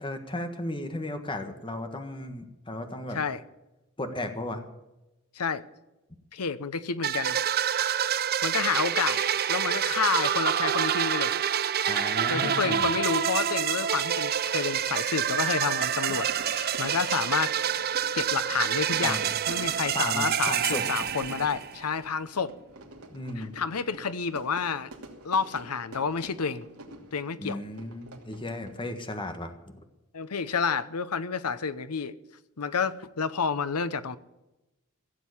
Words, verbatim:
เออถ้าถ้ามีถ้ามีโอกาสเราก็ต้องเราก็ต้องแบบใช่ปลดแอกเพราะว่าใช่เพกมันก็คิดเหมือนกันมันก็หาโอกาสแล้วมันก็ฆ่าคนรับใช้คนนี้ทิ้งไปเลยแต่ที่ตัวเองคนไม่รู้เพราะว่าตัวเองเรื่องความที่เป็นเคยเป็นสายสืบแล้วก็เคยทำงานตำรวจมันก็สามารถเก็บหลักฐานได้ทุกอย่างไม่มีใครสามารถสาวสืบสาวคนมาได้ใช่พางศพทำให้เป็นคดีแบบว่ารอบสังหารแต่ว่าไม่ใช่ตัวเองตัวเองไม่เกี่ยวไอ้แค่พระเอกฉลาดว่ะพระเอกฉลาดด้วยความที่เป็นสายสืบไงพี่มันก็แล้วพอมันเริ่มจากตรง